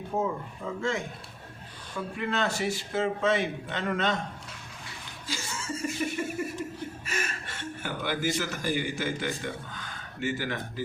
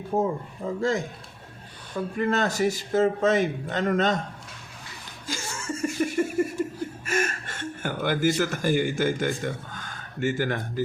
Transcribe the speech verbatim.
four. Okay. Pag pinasis per five, ano na? Dito tayo. Ito, ito, ito. Dito na. Dito.